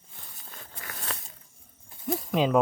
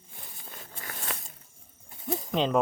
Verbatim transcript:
แม่นบ่